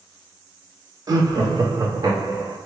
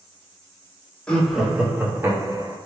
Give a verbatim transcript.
(no speech)